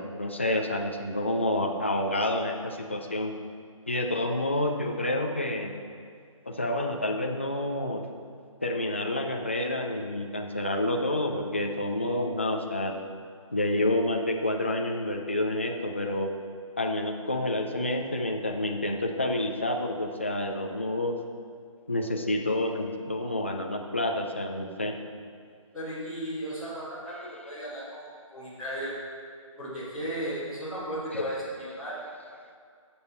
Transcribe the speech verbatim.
no sé, o sea, me siento como ahogado en esta situación. Y de todos modos, yo creo que, o sea, bueno, tal vez no terminar la carrera ni cancelarlo todo, porque de todos modos, nada, o sea, ya llevo más de cuatro años invertidos en esto, pero al menos congelar el semestre mientras me intento estabilizar, porque, o sea, de todos modos necesito, necesito como ganar más plata, o sea, no sé. Pero y, o sea, ¿cuánta plata te puede ganar con, con Indrayo? Porque es que eso tampoco es que te va a desempeñar.